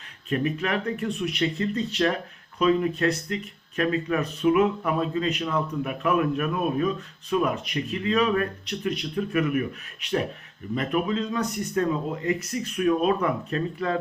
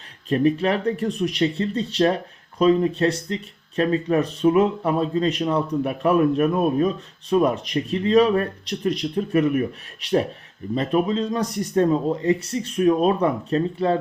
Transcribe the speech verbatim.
Kemiklerdeki su çekildikçe koyunu kestik. Kemikler sulu ama güneşin altında kalınca ne oluyor? Sular çekiliyor ve çıtır çıtır kırılıyor. İşte metabolizma sistemi o eksik suyu oradan kemikler